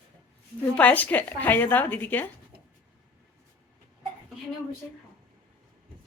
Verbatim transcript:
তুমি পায়েস খাইয়ে দাও দিদিকে। এখানে বসে খাও।